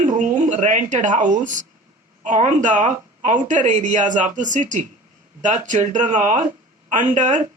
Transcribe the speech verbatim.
room rented house on the outer areas of the city. The children are under